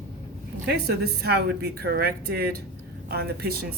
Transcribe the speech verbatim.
Okay, so this is how it would be corrected on the patient